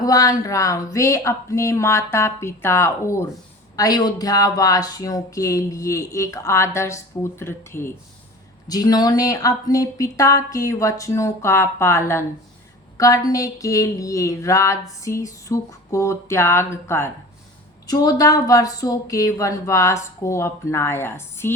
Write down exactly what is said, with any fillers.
भगवान राम वे अपने माता पिता और अयोध्या वासियों के लिए एक आदर्श पुत्र थे, जिन्होंने अपने पिता के वचनों का पालन करने के लिए राजसी सुख को त्याग कर चौदह वर्षों के वनवास को अपनाया।